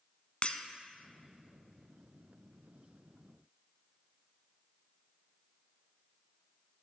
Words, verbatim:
(no speech)